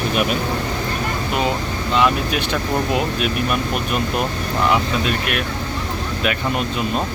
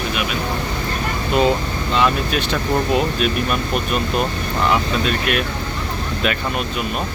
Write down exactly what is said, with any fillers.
যাবেন। তো আমি চেষ্টা করব যে বিমান পর্যন্ত আপনাদেরকে দেখানোর জন্য।